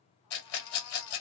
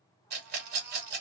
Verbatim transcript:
(no speech)